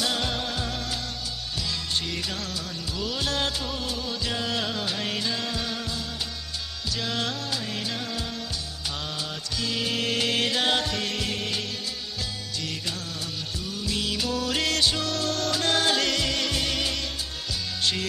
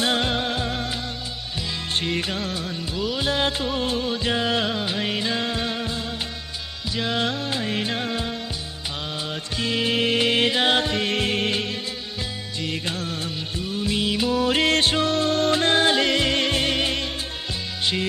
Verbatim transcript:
সে গান ভোলা তো যায় না, যায় না। আজকে রাতে যে গান তুমি মোরে শোনালে, সে